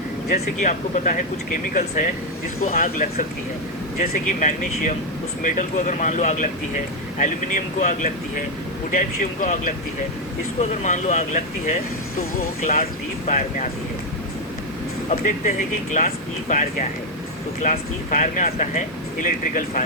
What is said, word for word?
जैसे कि आपको पता है कुछ केमिकल्स है जिसको आग लग सकती है, जैसे कि मैग्नीशियम, उस मेटल को अगर मान लो आग लगती है, एल्यूमिनियम को आग लगती है, पोटेशियम को आग लगती है, इसको अगर मान लो आग लगती है तो वो क्लास डी फायर में आती है। अब देखते हैं कि क्लास ई फायर क्या है। तो क्लास ई फायर में आता है इलेक्ट्रिकल फायर।